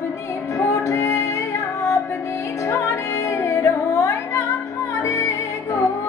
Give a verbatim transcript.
फोटे अपनी छोरे रोय ना